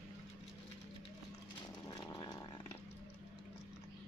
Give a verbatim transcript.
(no speech)